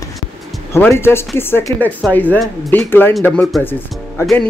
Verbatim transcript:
हमारी चेस्ट की second exercise है डिक्लाइन डंबल प्रेसेस। अगेन